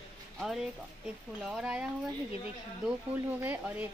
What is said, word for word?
और एक एक फूल और आया हुआ है, ये देखिए दो फूल हो गए और एक